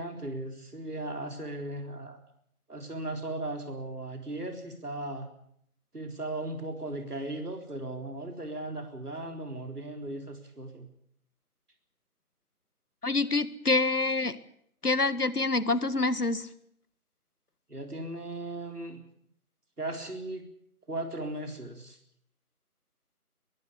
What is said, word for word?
Antes, sí, hace, hace unas horas o ayer sí estaba, sí estaba un poco decaído, pero ahorita ya anda jugando, mordiendo y esas cosas. Oye, ¿qué, qué, qué edad ya tiene? ¿Cuántos meses? Ya tiene casi cuatro meses.